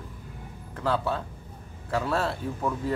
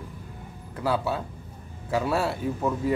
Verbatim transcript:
Kenapa? Karena euforia